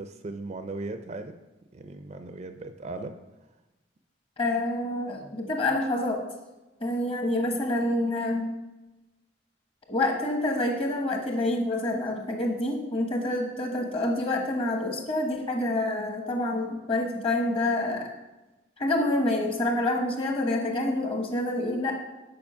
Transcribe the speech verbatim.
بس المعنويات عالي، يعني المعنويات بقت أعلى. آه بتبقى لحظات. آه يعني مثلا وقت انت زي كده، وقت العيد مثلا او الحاجات دي، وانت تقدر تقدر تقضي وقت مع الأسرة، دي حاجة. طبعا كواليتي تايم ده حاجة مهمة، يعني بصراحة الواحد مش هيقدر يتجاهله أو مش هيقدر يقول لأ.